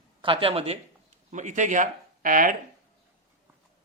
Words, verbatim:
खात्यामध्ये. मग इथे घ्या ॲड